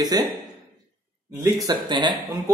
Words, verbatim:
इसे लिख सकते हैं उनको